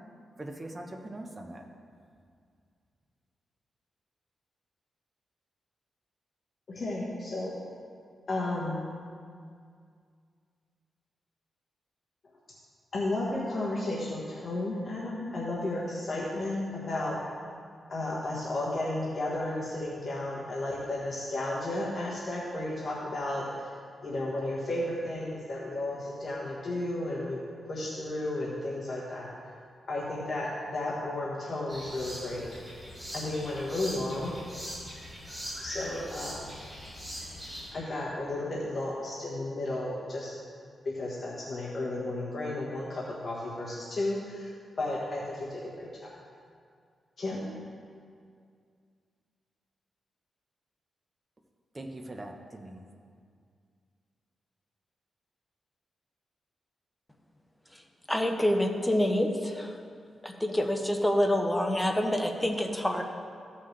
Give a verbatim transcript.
for the Fierce Entrepreneur Summit. Okay, so um, I love your conversational tone, Adam. I love your excitement about uh, us all getting together and sitting down. I like the nostalgia aspect where you talk about, you know, one of your favorite things that we all sit down and do and we push through and things like that. I think that that warm tone is really great. I think it went a little long, so uh, I got a little bit lost in the middle just because that's my early morning brain and one cup of coffee versus two, but I think you did a great job. Kim? Thank you for that, Denise. I agree with Denise. I think it was just a little long, Adam, but I think it's hard.